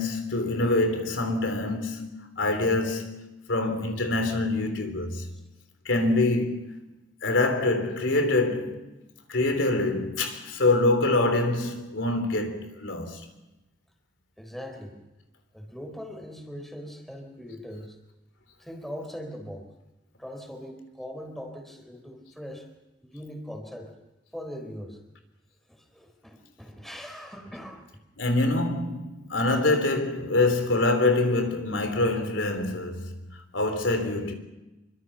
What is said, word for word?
to innovate sometimes ideas from international YouTubers can be adapted, created creatively so local audience won't get lost. Exactly. The global inspirations help creators think outside the box, transforming common topics into fresh, unique concepts for their viewers. And you know, another tip is collaborating with micro influencers outside YouTube.